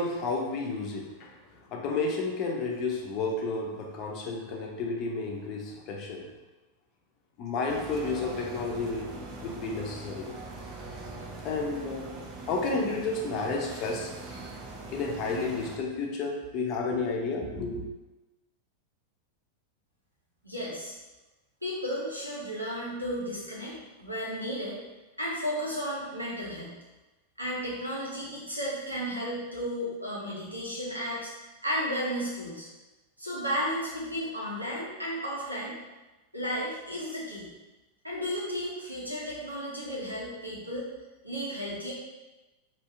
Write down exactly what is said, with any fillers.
on how we use it. Automation can reduce workload, but constant connectivity may increase pressure. Mindful use of technology will, will be necessary. And uh, how can individuals manage stress in a highly digital future? Do you have any idea? Yes, people should learn to disconnect when needed and focus on mental health. And technology itself can help through uh, meditation apps and wellness tools. So, balance between online and offline life is the key. And do you think future technology will help people live healthy?